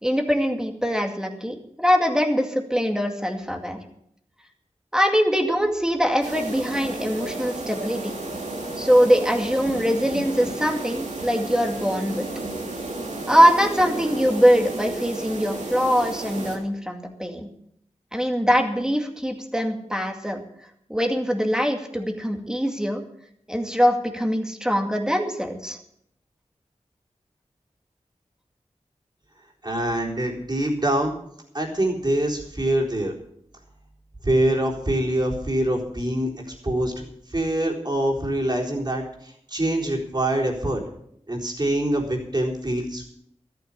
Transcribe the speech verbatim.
independent people as lucky rather than disciplined or self aware. I mean, they don't see the effort behind emotional stability, so they assume resilience is something like you're born with, uh, not something you build by facing your flaws and learning from the pain. I mean, that belief keeps them passive, waiting for the life to become easier instead of becoming stronger themselves. And deep down, I think there's fear there, fear of failure, fear of being exposed, fear of realizing that change required effort, and staying a victim feels